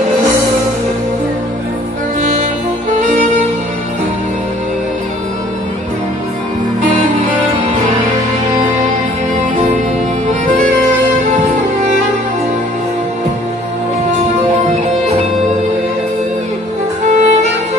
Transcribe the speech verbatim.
(no speech)